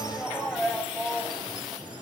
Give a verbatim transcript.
(no speech)